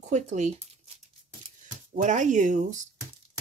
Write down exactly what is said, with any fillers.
quickly what I used